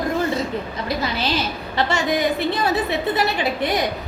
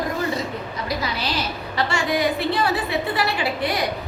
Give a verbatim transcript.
Rule இருக்கு, அப்படித்தானே? அப்ப அது சிங்கம் வந்து செத்து தானே கிடக்கு.